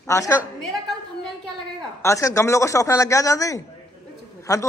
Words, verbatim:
आजकल मेरा कल थंबनेल क्या लगेगा? आजकल गमलों का शौक लग गया ज्यादा। हाँ